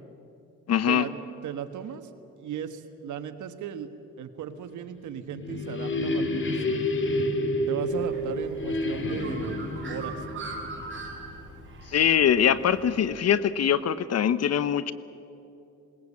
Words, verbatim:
Uh-huh. te, la, te la tomas y es, la neta es que el, el cuerpo es bien inteligente y se adapta rapidísimo. Te vas a adaptar en cuestión de horas. Sí, y aparte fíjate que yo creo que también tiene mucho